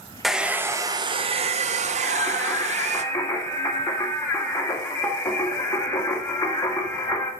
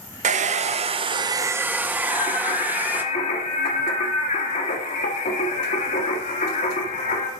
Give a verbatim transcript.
(no speech)